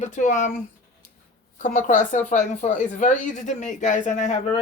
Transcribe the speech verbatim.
to um come across self-rising for. It's very easy to make, guys, and I have a